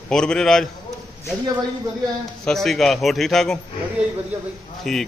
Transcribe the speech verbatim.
ਹੋਰ ਵੀਰੇ ਰਾਜ? ਵਧੀਆ ਬਾਈ ਜੀ, ਵਧੀਆ ਹੈ। ਸਤਿ ਸ਼੍ਰੀ ਅਕਾਲ। ਹੋਰ ਠੀਕ ਠਾਕ ਹੋ? ਵਧੀਆ ਜੀ, ਵਧੀਆ ਬਾਈ। ਠੀਕ।